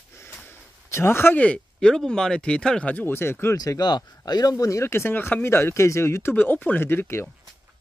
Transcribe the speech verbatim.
정확하게 여러분만의 데이터를 가지고 오세요. 그걸 제가 이런 분이 이렇게 생각합니다, 이렇게 제가 유튜브에 오픈을 해 드릴게요.